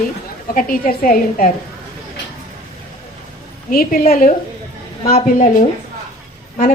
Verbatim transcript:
ఒక టీచర్సే అయి ఉంటారు. మీ పిల్లలు, మా పిల్లలు, మన